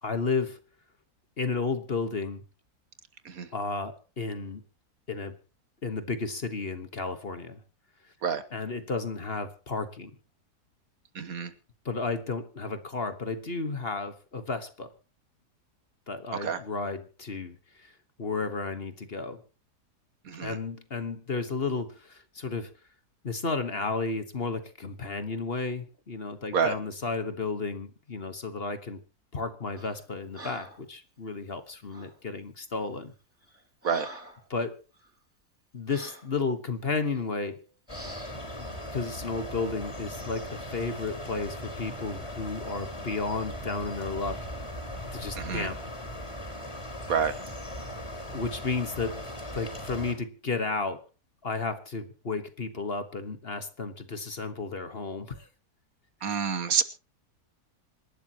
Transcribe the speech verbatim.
I live in an old building, Mhm. uh, in in a in the biggest city in California, Right. and it doesn't have parking. Mhm. But I don't have a car, but I do have a Vespa that I Okay. ride to wherever I need to go. Mhm. And and there's a little sort of it's not an alley, it's more like a companionway, you know, like Right. down the side of the building, you know, so that I can park my Vespa in the back, which really helps from it getting stolen. Right. But this little companionway, 'cause it's an old building, is like a favorite place for people who are beyond down in their luck to just Mhm. camp. Right. Which means that, like, for me to get out, I have to wake people up and ask them to disassemble their home. Mm, s